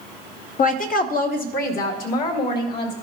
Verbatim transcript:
Well, I think I'll blow his brains out tomorrow morning on